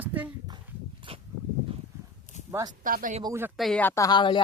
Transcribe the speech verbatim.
बस आता हे बघू शकता, हे आता हा